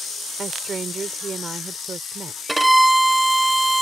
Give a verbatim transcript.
As strangers he and I had first met.